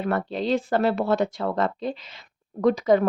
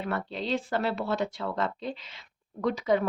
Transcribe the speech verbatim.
कर्मा किया, ये समय बहुत अच्छा होगा आपके गुड कर्मा